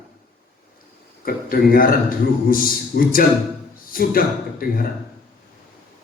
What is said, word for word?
Kedengaran deru hujan, sudah kedengaran.